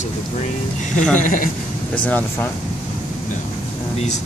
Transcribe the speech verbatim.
of the brain. Isn't it on the front? No. no. These